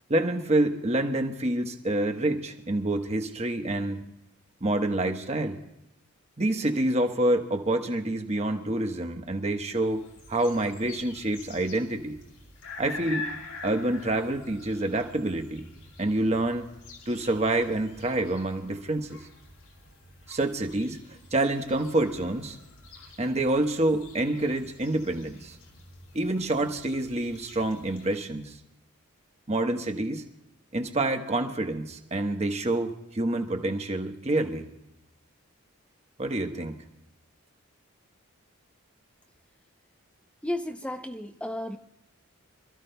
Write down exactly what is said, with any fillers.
London, feel, London feels uh, rich in both history and modern lifestyle. These cities offer opportunities beyond tourism and they show how migration shapes identity. I feel urban travel teaches adaptability and you learn to survive and thrive among differences. Such cities challenge comfort zones and they also encourage independence. Even short stays leave strong impressions. Modern cities inspire confidence and they show human potential clearly. What do you think? Yes, exactly. Uh,